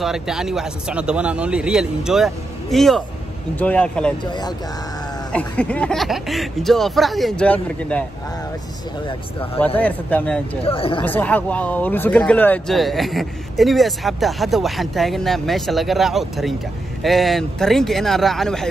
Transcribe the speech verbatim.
aragtay ani waxa iska socno dabanaan only real enjoy iyo enjoy kale enjoy halka enjoy farxdi enjoy markina ah waxa si xawaa kisto wada yarsataa ma enjoy bas waxa uu soo galgalo enjoy anyway asxaabta hadda waxaan taaganaa meesha laga raaco tarinka een tarinka in aan raacano